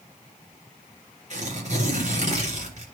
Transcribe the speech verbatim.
(no speech)